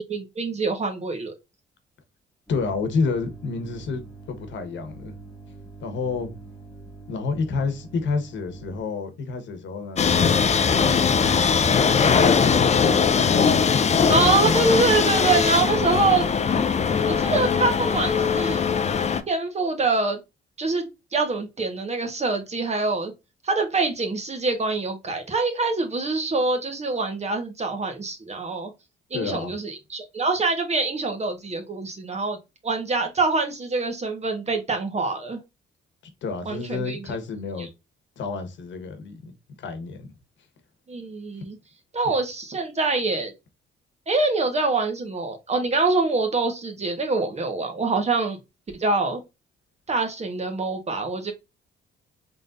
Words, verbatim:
名名字有换过一轮。对啊，我记得名字是都不太一样的。然后，然后一开始一开始的时候，一开始的时候呢，哦，对对对对对，然后那时候我记得他不管是天赋的，就是要怎么点的那个设计，还有他的背景世界观也有改。他一开始不是说就是玩家是召唤师，然后英雄就是英雄，然后现在就变成英雄都有自己的故事，然后玩家召唤师这个身份被淡化了。对啊，就是开始没有召唤师这个概念。嗯，但我现在也，哎，你有在玩什么？哦，你刚刚说魔斗世界那个我没有玩，我好像比较大型的 M O B A， 我就